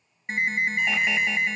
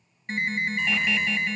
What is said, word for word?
(no speech)